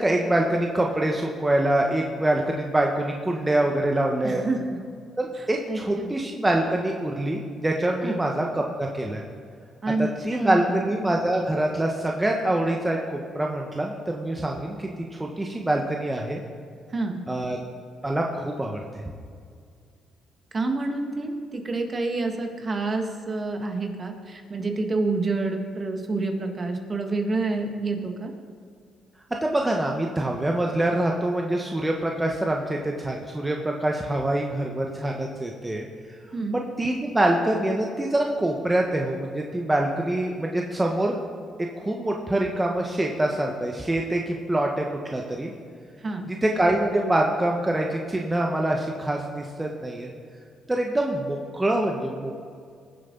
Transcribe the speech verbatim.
एक बाल्कनी कपडे सुकवायला, एक बाल्कनीत बायकोनी कुंड्या वगैरे लावल्या आहेत. तर एक अच्छा. छोटीशी बाल्कनी उरली, ज्याच्यावर मी हां. माझा कब्जा केलाय. आता ती अच्छा. बाल्कनी माझ्या घरातला सगळ्यात आवडीचा एक कोपरा म्हटला, तर मी सांगेन की ती छोटीशी बाल्कनी आहे. हां. अ, मला खूप आवडते. का म्हणून ते? तिकडे काही असं खास अ, आहे का? म्हणजे तिथे उजेड, प्र सूर्यप्रकाश थोडं वेगळं येतो का? आता बघा ना, आम्ही दहाव्या मजल्यावर राहतो म्हणजे सूर्यप्रकाश तर आमच्या इथे छान सूर्यप्रकाश हवाही घरभर छानच येते. पण हं. ती जी बाल्कनी आहे ना, ती जरा कोपऱ्यात आहे हो. म्हणजे ती बाल्कनी म्हणजे समोर एक खूप मोठं रिकामं शेतासारखं आहे. शेत आहे की प्लॉट आहे कुठलातरी. हां. जिथे काही म्हणजे बांधकाम करायची चिन्ह आम्हाला अशी खास दिसत नाहीयेत. तर एकदम मोकळं म्हणजे मोक